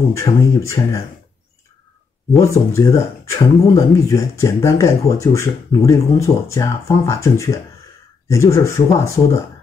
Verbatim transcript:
成为有钱人。我总结的成功的秘诀简单概括就是努力工作加方法正确，也就是俗话说的